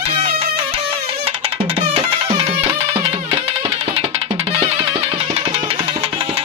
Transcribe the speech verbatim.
(no speech)